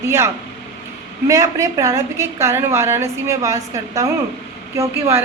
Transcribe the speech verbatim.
दिया। मैं अपने प्रारब्ध के कारण वाराणसी में वास करता हूँ, क्योंकि